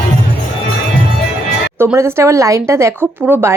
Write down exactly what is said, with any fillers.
তোমরা জাস্ট আমার লাইনটা দেখো, পুরো